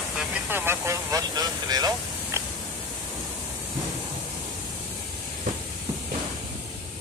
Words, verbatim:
Me informar quando vai te dando esse leilão?